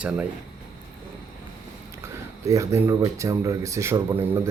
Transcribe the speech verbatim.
বাচ্চা নাই। তো একদিনের বাচ্চা আমরা গেছি সর্বনিম্ন